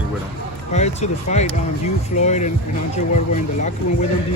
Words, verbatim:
with him. Prior to the fight, um, you, Floyd, and, and Andre Ward were in the locker room with him.